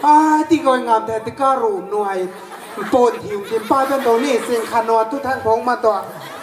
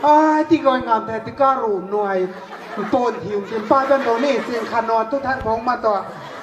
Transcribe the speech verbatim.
aiที่gọi ngàmแต่ที่ก็รู้หน่วยปนหิวกินป้ายเป็นตัวนี้เสียงขนวดทุกท่านของมาตัว